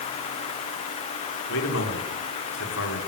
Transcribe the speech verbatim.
Wait a moment, said Farmer